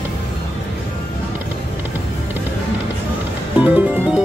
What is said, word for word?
(no speech)